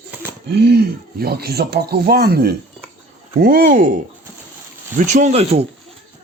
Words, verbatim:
Jaki zapakowany! Uuu! Wyciągaj to!